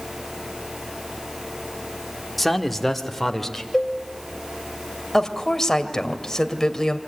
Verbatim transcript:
Son is thus the Father's king. Of course I don't, said the Biblium.